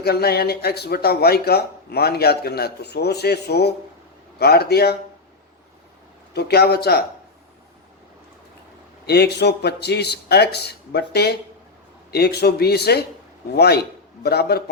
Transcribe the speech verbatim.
करना है, यानी x बटा वाई का मान ज्ञात करना है। तो सौ से सौ काट दिया तो क्या बचा, एक सौ पच्चीस एक्स बट्टे एक सौ बीस वाई बराबर